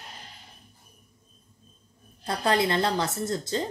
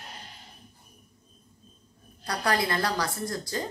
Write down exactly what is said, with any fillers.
தக்காளி நல்லா மசிஞ்சிருச்சு.